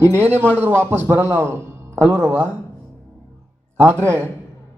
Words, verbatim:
ಇನ್ನೇನೇ ಮಾಡಿದ್ರು ವಾಪಸ್ ಬರಲ್ಲ ಅವನು, ಅಲ್ವರವ್ವ? ಆದರೆ